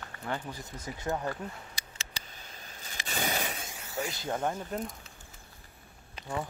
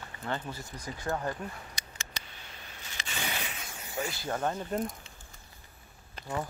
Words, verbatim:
Na, ich muss jetzt ein bisschen quer halten, weil ich hier alleine bin. So.